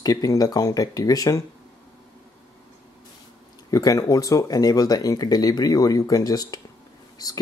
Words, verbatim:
skipping the count activation. You can also enable the ink delivery, or you can just skip